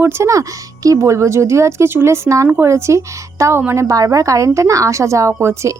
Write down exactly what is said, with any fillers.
করছে না কি বলবো। যদিও আজকে চুলে স্নান করেছি তাও মানে বারবার কারেন্টটা না আসা যাওয়া করছে।